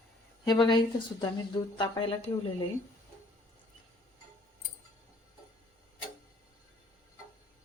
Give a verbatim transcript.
हे बघा, इथं सुद्धा मी दूध तापायला ठेवलेलं आहे.